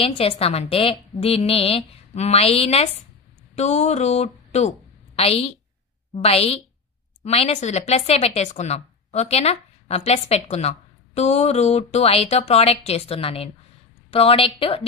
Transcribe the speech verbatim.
ఏం చేస్తామంటే దీన్ని minus two root two I by minus వదిలే ప్లస్ ఏ పెట్టేసుకుందాం. ఓకేనా, ప్లస్ పెట్టుకుందాం. టూ రూట్ టూ ఐతో ప్రోడక్ట్ చేస్తున్నా నేను. ప్రోడక్ట్